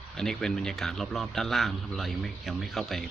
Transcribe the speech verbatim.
อันนี้เป็นบรรยากาศรอบๆด้านล่างนะครับเรายังไม่ยังไม่เข้าไป